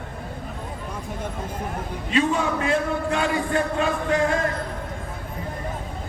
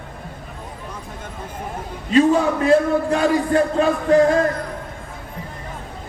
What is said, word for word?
युवा बेरोजगारी से त्रस्त है।